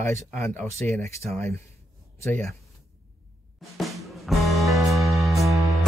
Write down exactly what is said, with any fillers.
guys, and I'll see you next time. See ya.